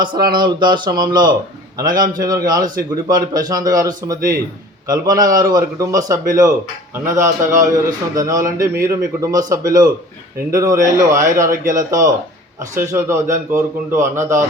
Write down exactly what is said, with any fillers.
ఆసరానాథ వృద్ధాశ్రమంలో అనగాం చెందిన జ్ఞానశ్రీ గుడిపాటి ప్రశాంత్ గారు, శ్రీమతి కల్పన గారు, వారి కుటుంబ సభ్యులు అన్నదాతగా వివరిస్తున్న ధన్యవాదాలండి. మీరు మీ కుటుంబ సభ్యులు నిండు నూరేళ్ళు ఆయుర ఆరోగ్యాలతో అష్టైశ్వర్యంతో వద్దని కోరుకుంటూ అన్నదాత